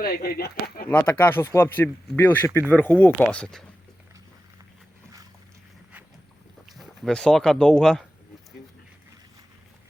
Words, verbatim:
Вона така, що хлопці більше під верхову косить. Висока, довга.